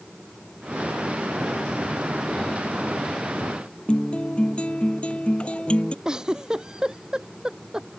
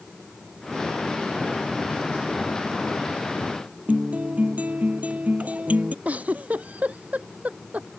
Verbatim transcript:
(no speech)